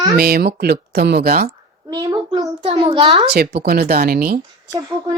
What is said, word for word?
మేము క్లుప్తముగా మేము క్లుప్తముగా చెప్పుకొను దానిని చెప్పుకొను